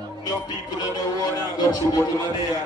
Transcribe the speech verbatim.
Your people don't know what I got you, but